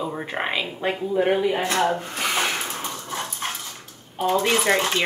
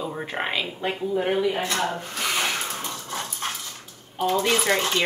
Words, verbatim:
over drying. Like literally I have all these right here.